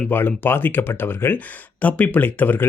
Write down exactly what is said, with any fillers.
வாழும் பாதிக்கப்பட்டவர்கள், தப்பி பிழைத்தவர்கள்